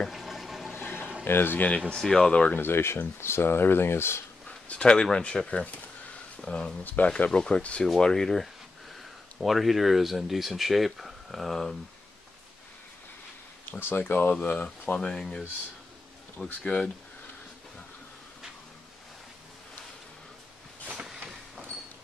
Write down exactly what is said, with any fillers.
And as again, you can see all the organization. So everything is, it's a tightly run ship here. Um, let's back up real quick to see the water heater. Water heater is in decent shape. Um, looks like all the plumbing is looks good.